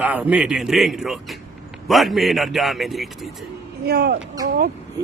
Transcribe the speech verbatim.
Med en regnrock. Vad menar damen riktigt? Ja, och...